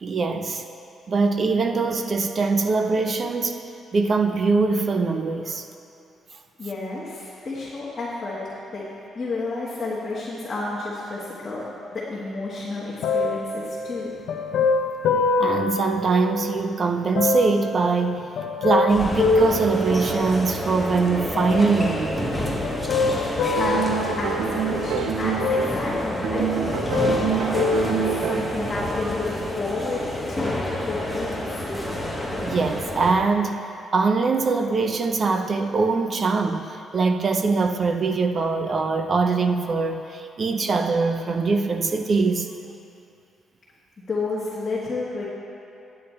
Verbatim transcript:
Yes, but even those distant celebrations become beautiful memories. Yes, they show effort. Like you realize celebrations aren't just physical, the emotional experiences too. And sometimes you compensate by planning bigger celebrations for when you finally meet them. And anticipation adds excitement, right? It makes it feel something that we look forward to for weeks. Yes, and online celebrations have their own charm, like dressing up for a video call or ordering for each other from different cities. Those little